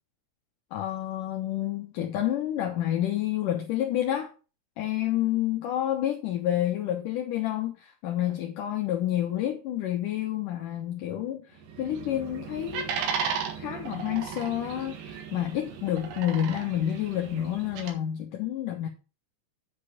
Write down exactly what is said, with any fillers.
Ờ, chị tính đợt này đi du lịch Philippines á. Em có biết gì về du lịch Philippines không? Đợt này chị coi được nhiều clip review mà kiểu Philippines thấy khá là hoang sơ á, mà ít được người Việt Nam mình đi du lịch nữa nên là chị tính đợt này.